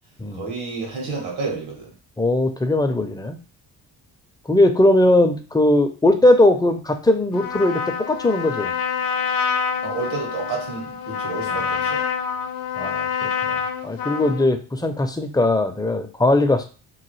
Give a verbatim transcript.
음. 거의 한 시간 가까이 걸리거든. 오, 되게 많이 걸리네. 그게 그러면 그 올 때도 그 같은 루트로 이렇게 똑같이 오는 거지? 어, 올 때도 똑같은 루트로 올 수밖에 없어. 아, 그렇구나. 아, 그리고 이제 부산 갔으니까 내가 광안리 갔,